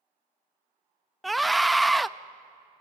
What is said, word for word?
(no speech)